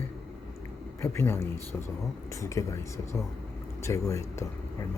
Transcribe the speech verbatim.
페피낭이 있어서 두 개가 있어서 제거했던 얼마